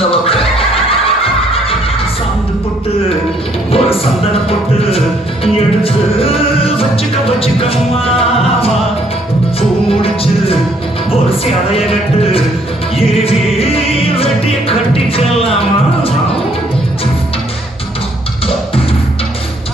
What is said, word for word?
சாந்து போட்டு ஒரு சந்தன போட்டு எடுத்து வச்சுக்க வச்சுக்க மாமா பூ முடிச்சு ஒரு சேலைய கட்டு இறுதி வெட்டிய கட்டிக்கலாமா